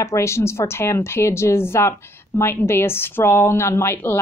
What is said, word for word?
preparations for ten pages that mightn't be as strong and might